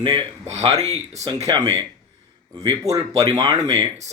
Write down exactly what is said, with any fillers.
ने भारी संख्या में विपुल परिमाण में